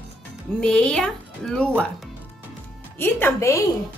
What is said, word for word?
meia lua. E também